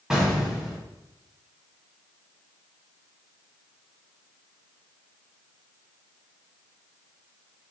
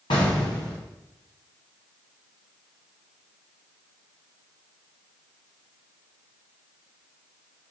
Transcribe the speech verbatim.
(no speech)